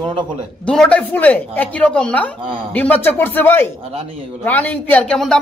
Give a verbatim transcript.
দুটোটা ফুলে দুটোটাই ফুলে একই রকম না ডিম বাচ্চা করছে ভাই রানিং রানিং পেয়ার কেমন দাম